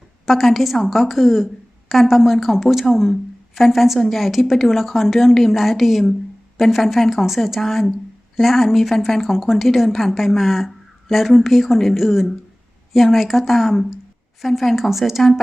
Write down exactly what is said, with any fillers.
ประการที่สองก็คือการประเมินของผู้ชมแฟนๆส่วนใหญ่ที่ไปดูละครเรื่องดีมและดีมเป็นแฟนๆของเสือจ้านและอาจมีแฟนๆของคนที่เดินผ่านไปมาและรุ่นพี่คนอื่นๆอย่างไรก็ตามแฟนๆของเสือจ้าน